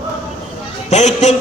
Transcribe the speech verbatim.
Take them